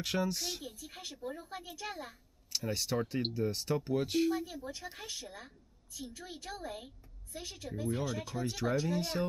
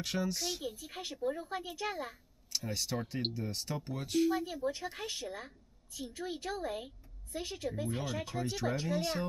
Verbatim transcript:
Actions. And I started the stopwatch. Here we are, the car is driving, so